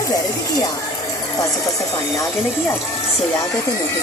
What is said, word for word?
වැරදි ගියා. පසුපස පන්නාගෙන ගියා. සොයාගත නොහැකි